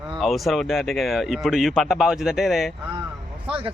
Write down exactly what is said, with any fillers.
అవసరం ఉండే అంటే ఇప్పుడు ఈ పంట బాగా వచ్చిందంటే